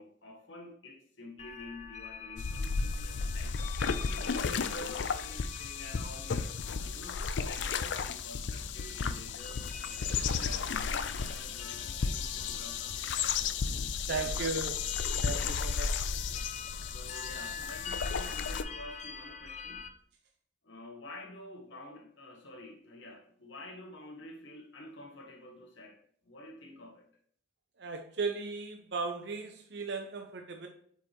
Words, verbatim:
Often it simply means you are doing something new. Like even if you are just sitting around, you know, practicing or productive in nature, that itself is a very meaningful process in life. Thank you. Thank you so much. So yeah, so let me I would like to ask you one question. Uh, why do bound uh, sorry uh, yeah why do boundary feel uncomfortable to set? What do you think of it? Actually, boundaries feel uncomfortable